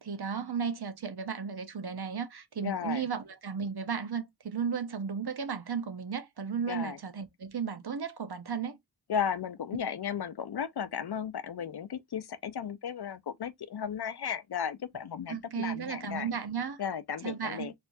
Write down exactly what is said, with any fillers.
Thì đó, hôm nay trò chuyện với bạn về cái chủ đề này nhá, thì mình cũng hy Rồi. vọng là cả mình với bạn luôn thì luôn luôn sống đúng với cái bản thân của mình nhất và luôn luôn là Rồi. trở thành cái phiên bản tốt nhất của bản thân ấy. Rồi, mình cũng vậy nha, mình cũng rất là cảm ơn bạn về những cái chia sẻ trong cái, ơ, cuộc nói chuyện hôm nay ha. Rồi, chúc bạn một ngày Ô tốt kê, lành rất là nha. cảm Rồi, ơn bạn nhá. rồi, tạm Chào biệt, tạm biệt. bạn.